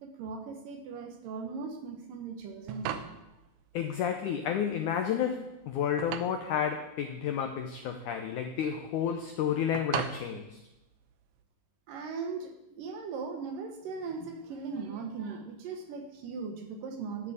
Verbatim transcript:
The prophecy twist almost makes him the chosen one. Exactly. I mean, imagine if Voldemort had picked him up instead of Harry. Like, the whole storyline would have changed. And even though Neville still ends up killing Nagini, which is like huge because Nagini